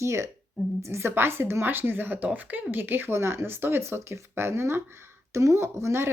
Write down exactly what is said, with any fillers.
такі в запасі домашні заготовки, в яких вона на сто відсотків впевнена, тому вона